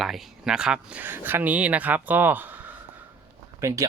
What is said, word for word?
ไตนะครับคันนี้นะครับก็เป็นเกียร์